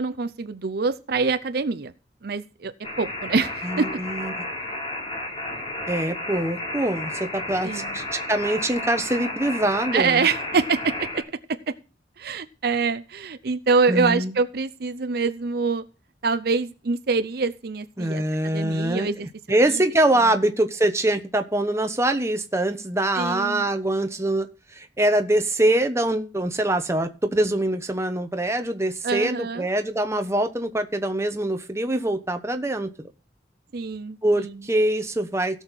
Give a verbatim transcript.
eu não consigo duas pra ir à academia, mas eu é pouco, né. Ah. É pouco, você tá Sim. praticamente em cárcere privado, É. né. É, então eu eu acho Hum. que eu preciso mesmo, talvez, inserir, assim, esse essa academia, o É, exercício esse que é o físico. hábito que você tinha que estar pondo na sua lista, antes da Sim. água, antes do era descer da on onde sei lá, sei lá, tô presumindo que você mora num prédio, descer do Aham. prédio, dar uma volta no quarteirão mesmo no frio e voltar pra dentro. Sim, sim. Porque isso vai